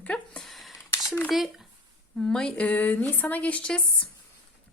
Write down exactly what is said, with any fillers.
Şimdi May, e, Nisan'a geçeceğiz.